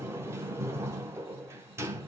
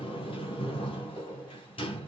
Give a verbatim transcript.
(no speech)